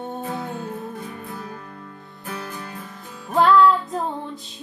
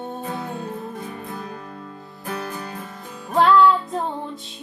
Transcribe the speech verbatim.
Why don't you